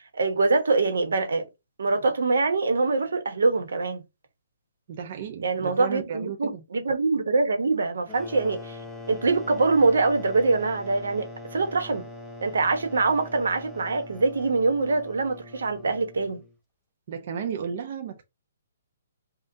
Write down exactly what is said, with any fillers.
آآ جوازات يعني بن مراتاتهم يعني إن هم يروحوا لأهلهم كمان. ده حقيقي، يعني ده الموضوع فعلًا بيكبر بيعملوا منهم كده. بيكبر منهم بطريقة غريبة، ما بافهمش يعني أنتم ليه بتكبّروا المواضيع أوي للدرجة دي يا جماعة؟ ده يعني صِلة رحم، ده أنت عاشت معاهم أكتر ما عاشت معاك، إزاي تيجي من يوم وليلة تقول لها ما تروحيش عند أهلِك تاني؟ ده كمان يقول لها ما ت